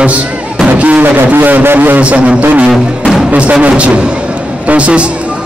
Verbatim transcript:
aquí en la capilla del barrio de San Antonio esta noche. Entonces,